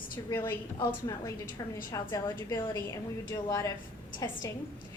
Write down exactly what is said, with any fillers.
to really ultimately determine the child's eligibility, and we would do a lot of testing.